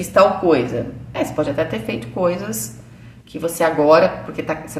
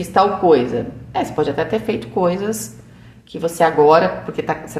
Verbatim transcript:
tal coisa. É, você pode até ter feito coisas que você agora, porque tá, você